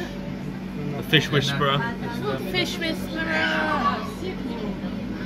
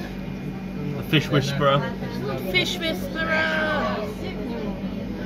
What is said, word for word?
The Fish Whisperer. It's not Fish Whisperer.